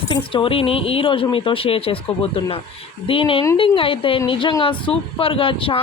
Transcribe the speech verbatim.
Interesting స్టోరీని ఈరోజు మీతో షేర్ చేసుకోబోతున్నా. దీని ఎండింగ్ అయితే నిజంగా సూపర్గా చాలా